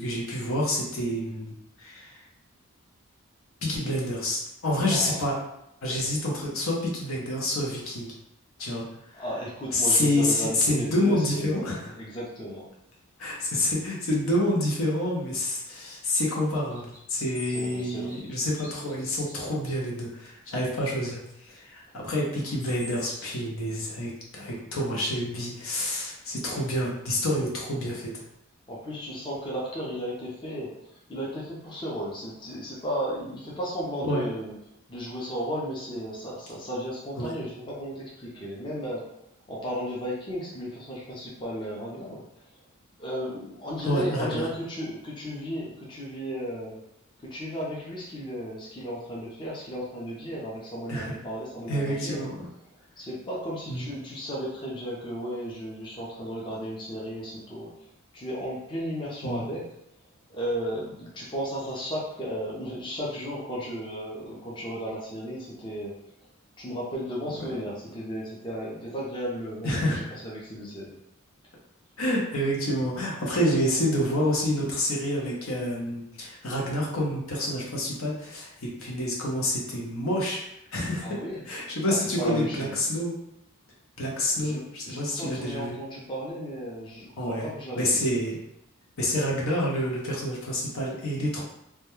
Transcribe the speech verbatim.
que j'ai pu voir, c'était Peaky Blinders. En vrai, je sais pas. J'hésite entre soit Peaky Blinders, soit Viking. Tu vois. Ah, écoute, moi, je C'est c'est- c'est deux mondes différents. Exactement. C'est c'est- c'est deux mondes différents, mais c'est c'est comparable. C'est. C'est vrai. Je sais pas trop, ils sont trop bien les deux. J'arrive pas à choisir. Après, Peaky Blinders, puis des, avec, avec Thomas Shelby, c'est trop bien. L'histoire est trop bien faite. En plus, tu sens que l'acteur, il a été fait, il a été fait pour ce rôle. C'est c'est- c'est pas, il fait pas semblant Ouais, de, de jouer son rôle, mais c'est, ça, ça, ça vient spontané. ouais. Je sais pas comment t'expliquer. Même euh, en parlant de Vikings, le personnage principal, euh, Ragnar, euh, on Ouais, dirait, on dirait que Ragnar. tu, que tu vis, que tu vis, euh, que tu vis avec lui ce qu'il, euh, ce qu'il est en train de faire, ce qu'il est en train de dire, avec sa manière de parler, sa manière d'agir. Effectivement. C'est pas comme si tu, Mm. tu savais très bien que ouais, je, je suis en train de regarder une série et c'est tout. Tu es en pleine immersion Mm. avec. Euh, tu penses à ça chaque, euh, chaque jour quand tu, euh, quand tu regardes la série. C'était, tu me rappelles de bons Ouais. souvenirs. C'était des, c'était un- des agréables moments que j'ai passés avec ces deux séries. Effectivement. Après, j'ai essayé de voir aussi une autre série avec euh, Ragnar comme personnage principal. Et punaise, comment c'était moche. Ah oui? Je sais pas Ah, si c'est tu pas la connais même Black chose. Snow. Black Je, Snow, je sais je pas si crois tu que l'as j'en ai déjà vu. entendu parler, mais euh, je crois pas Ouais. que je Mais l'avais vu. c'est. Mais c'est Ragnar le, le personnage principal. Et il est trop